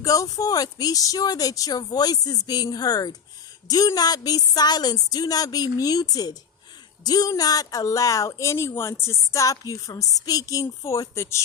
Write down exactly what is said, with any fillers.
Go forth. Be sure that your voice is being heard. Do not be silenced. Do not be muted. Do not allow anyone to stop you from speaking forth the truth.